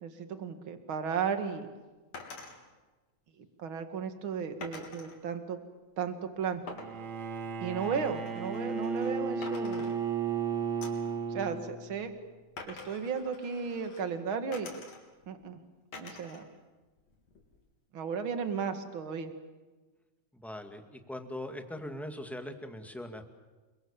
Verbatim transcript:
Necesito como que parar y, y parar con esto de, de, de tanto, tanto plan. Y no veo, no veo, no le veo eso. O sea, sé, sé estoy viendo aquí el calendario y, uh -uh, o sea, ahora vienen más todavía. Vale. Y cuando estas reuniones sociales que mencionas,